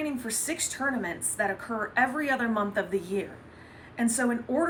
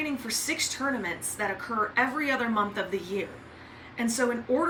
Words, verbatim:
training for six tournaments that occur every other month of the year. And so in order